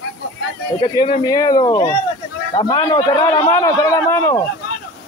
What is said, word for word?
Es que tiene miedo. La mano, cerrar la mano, cerrar la mano.